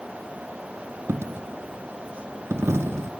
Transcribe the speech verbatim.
(no speech)